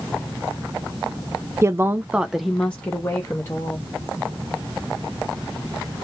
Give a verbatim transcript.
He had long thought that he must get away from it all.